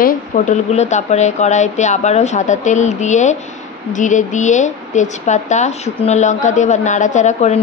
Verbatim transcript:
পটলগুলো তারপরে কড়াইতে আবারও সাদা তেল দিয়ে জিরে দিয়ে তেজপাতা শুকনো লঙ্কা দিয়ে এবার নাড়াচাড়া করে